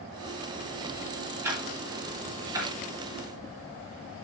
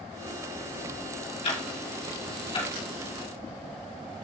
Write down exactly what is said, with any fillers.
(no speech)